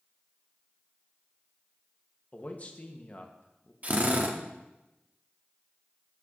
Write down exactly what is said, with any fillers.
Avoid steam, yeah.